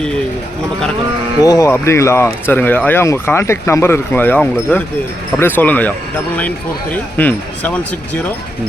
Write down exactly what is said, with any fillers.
நம்ம கறக்கிறோம். ஓஹோ அப்படிங்களா, சரிங்க ஐயா. உங்கள் கான்டாக்ட் நம்பர் இருக்குங்களா ஐயா உங்களுக்கு? அப்படியே சொல்லுங்க ஐயா. Double nine four three seven six zero